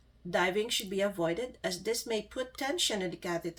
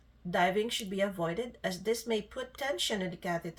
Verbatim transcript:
Diving should be avoided as this may put tension in the catheter